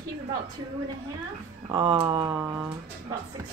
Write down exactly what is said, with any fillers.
He's about two and a half. Aww. About six